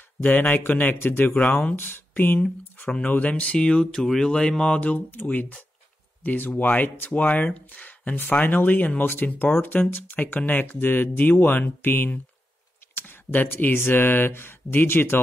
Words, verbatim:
Then I connected the ground pin from Node M C U to relay module with this white wire. And finally, and most important, I connect the D one pin that is a digital